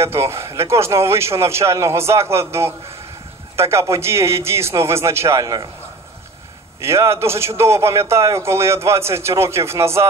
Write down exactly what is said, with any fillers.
Для кожного вищого навчального закладу така подія є дійсно визначальною. Я дуже чудово пам'ятаю, коли я двадцять років назад